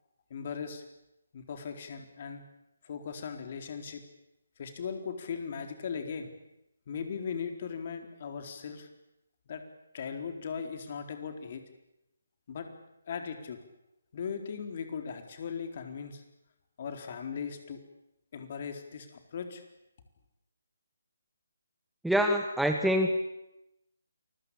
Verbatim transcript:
embrace imperfection and focus on relationship, festival could feel magical again. Maybe we need to remind ourselves that childhood joy is not about age but attitude. Do you think we could actually convince our families to embrace this approach? Yeah, I think